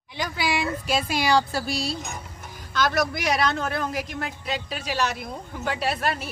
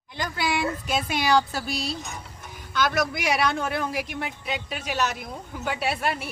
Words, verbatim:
Hello friends, कैसे हैं आप सभी। आप लोग भी हैरान हो रहे होंगे कि मैं ट्रैक्टर चला रही हूँ, बट ऐसा नहीं।